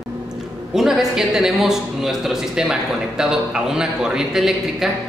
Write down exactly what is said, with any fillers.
Una vez que ya tenemos nuestro sistema conectado a una corriente eléctrica,